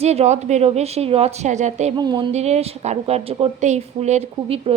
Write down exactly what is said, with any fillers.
যে রথ বেরোবে সেই রথ সাজাতে এবং মন্দিরের কারুকার্য করতে এই ফুলের খুবই